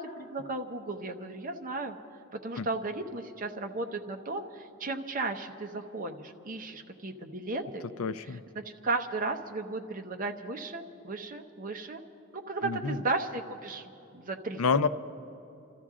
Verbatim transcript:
предлагал Google? Я говорю: "Я знаю". Потому Хм. что алгоритмы сейчас работают на то, чем чаще ты заходишь, ищешь какие-то билеты, Это точно. значит, каждый раз тебе будет предлагать выше, выше, выше. Ну, когда-то ты Мгм. сдашься и купишь за Но триста. оно